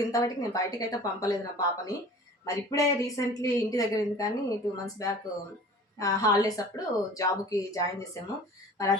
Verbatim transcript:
ఇంతవరకు నేను బయటకు అయితే పంపలేదు నా పాపని. మరి ఇప్పుడే రీసెంట్లీ ఇంటి దగ్గర ఉంది కానీ టూ మంత్స్ బ్యాక్ హాలిడేస్ అప్పుడు జాబ్కి జాయిన్ చేసాము. మరి